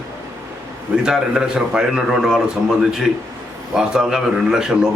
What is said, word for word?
మిగతా రెండు లక్షల పైన ఉన్నటువంటి వాళ్ళకు సంబంధించి వాస్తవంగా మీరు రెండు లక్షల